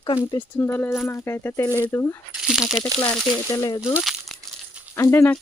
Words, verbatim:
కనిపిస్తుందో లేదో నాకైతే తెలియదు, నాకైతే క్లారిటీ అయితే లేదు. అంటే నాకు